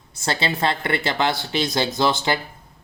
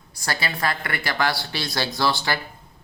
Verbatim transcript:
Second factory capacity is exhausted.